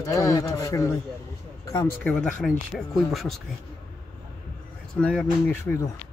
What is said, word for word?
Это Ширной, Камская, Водохранилище, Куйбышевская. Это, наверное, имеешь в виду.